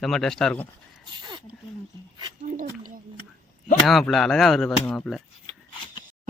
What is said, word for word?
செம்ம டேஸ்ட்டாக இருக்கும். ஏன் மாப்பிள்ள அழகாக வருது பாருங்க மாப்பிள்ள.